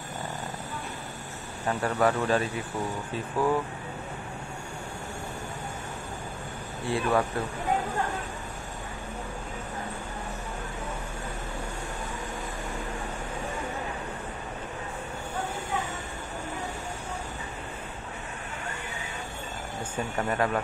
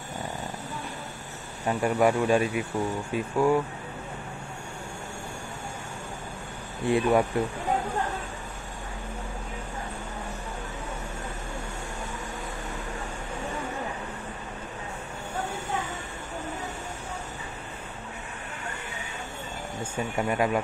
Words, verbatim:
Yang terbaru dari Vivo, Vivo Y dua puluh. Desain kamera belakang.